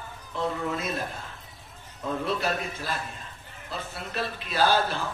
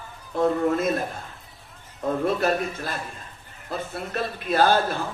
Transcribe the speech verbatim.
और रोने लगा और रो करके चला गया और संकल्प किया जो हम